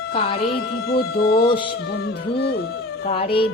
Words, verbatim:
কারে দিব দোষ বন্ধু, কারে